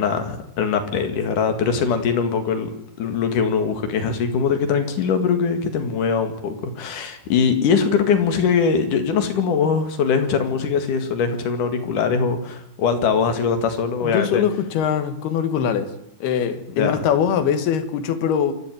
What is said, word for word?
una, en una playlist, ¿verdad? Pero se mantiene un poco el- lo que uno busca, que es así como de que tranquilo, pero que, que te mueva un poco. Y, y eso creo que es música que... Yo, yo no sé cómo vos solés escuchar música, si solés escuchar con auriculares o, o altavoz así cuando estás solo, Yo suelo obviamente. escuchar con auriculares. Eh, en Ya. altavoz a veces escucho, pero